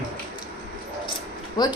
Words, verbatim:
Okay.